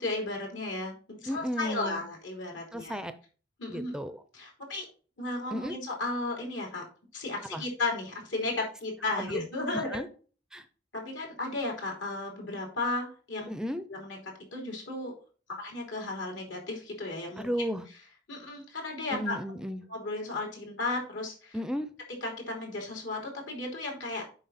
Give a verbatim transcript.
Ya ibaratnya ya, selesailah Mhm, ibaratnya. selesai a Mhm mhm. gitu. Tapi, eee, Mhm. ngomongin soal ini ya Kak, aksi-aksi Apa? kita nih, aksi nekat kita Apa tuh? gitu. Heeh. Tapi kan ada ya Kak, eee, beberapa yang Mhm. dibilang nekat itu justru arahnya ke hal-hal negatif gitu ya, yang mungkin Aduh. mhm, kan ada ya Mhm Kak, mhm mhm. ngobrolin soal cinta, terus Mhm. ketika kita ngejar sesuatu, tapi dia tuh yang kayak